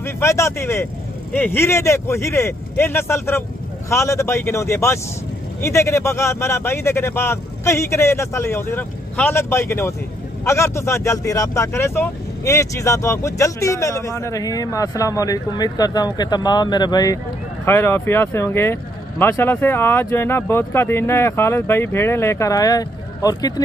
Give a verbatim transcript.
फायदा थी वे ए हीरे देखो हीरे ए नस्ल सिर्फ खालिद भाई के होती है बस इंदे के बगैर मेरा भाई दे के बाद कहीं के नस्ल नहीं होती सिर्फ खालिद भाई के होती अगर तुसा जल्दी रब्ता करे सो ये चीज़ा तो आपको जल्दी मिल रहीम अस्सलाम वालेकुम। उम्मीद करता हूँ कि तमाम मेरे भाई खैर आफियत से होंगे माशाल्लाह से। आज जो है ना बहुत का दिन है, खालिद भाई भेड़े लेकर आया है और कितनी